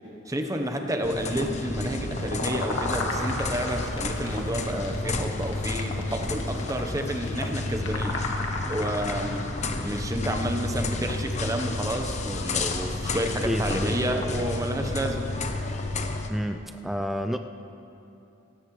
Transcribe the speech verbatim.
شايفه إن حتى لو قللت المناهج الأكاديمية أو كده، بس أنت فعلًا خلّيت الموضوع بقى فيه حُب أو فيه تقبُّل أكتر، شايف إن إحنا الكسبانين، هو مش أنت عمّال مثلًا بتحشي في كلام وخلاص و وشوية حاجات أكيد، أكيد. تعليمية وما لهاش لازمة. إمم. آآ نق